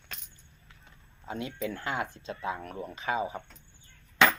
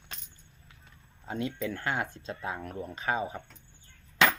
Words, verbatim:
อันนี้เป็นห้าสิบสตางค์รวงข้าวครับ